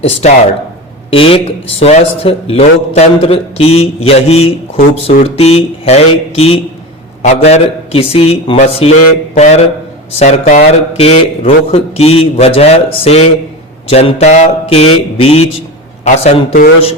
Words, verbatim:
Start. एक स्वस्थ लोकतंत्र की यही खूबसूरती है कि अगर किसी मसले पर सरकार के रुख की वजह से जनता के बीच असंतोष